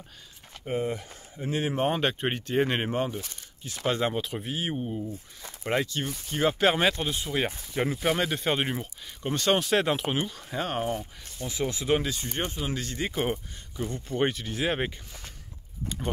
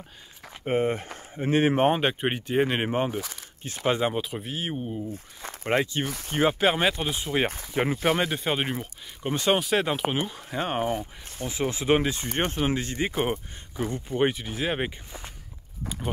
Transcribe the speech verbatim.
euh, un élément d'actualité, un élément de, qui se passe dans votre vie, ou voilà, qui, qui va permettre de sourire, qui va nous permettre de faire de l'humour. Comme ça, on s'aide entre nous, hein, on, on, se, on se donne des sujets, on se donne des idées que, que vous pourrez utiliser avec votre